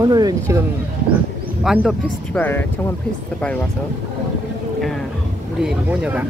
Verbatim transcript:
오늘은 지금 완도 페스티벌, 정원 페스티벌 와서 어, 우리 모녀가